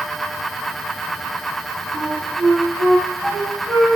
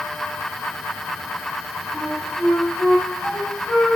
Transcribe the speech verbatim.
(no speech)